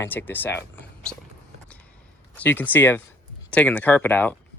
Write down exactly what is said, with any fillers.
and take this out. So, so you can see I've taken the carpet out.